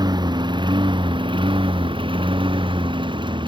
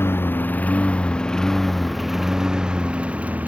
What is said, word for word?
(no speech)